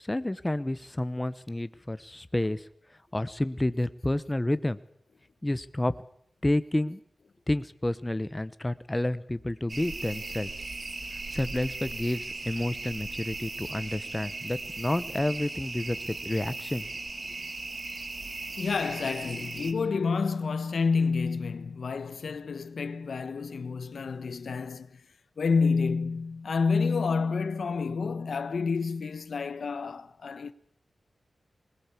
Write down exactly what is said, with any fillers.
Silence can be someone's need for space or simply their personal rhythm. You stop taking things personally and start allowing people to be themselves. Self respect gives emotional maturity to understand that not everything deserves a reaction. Yeah, exactly. Ego demands constant engagement, while self respect values emotional distance when needed. And when you operate from ego, every deed feels like a, an